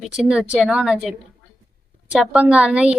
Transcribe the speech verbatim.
ఇచ్చింది వచ్చాను అని చెప్పి చెప్పంగానే